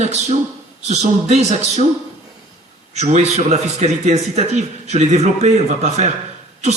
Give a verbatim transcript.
actions, ce sont des actions. Jouer sur la fiscalité incitative, je l'ai développé, on ne va pas faire